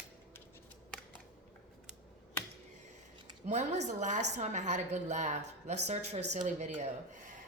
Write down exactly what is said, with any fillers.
When was the last time I had a good laugh? Let's search for a silly video.